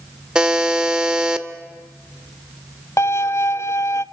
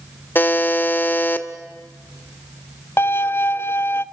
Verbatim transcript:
(no speech)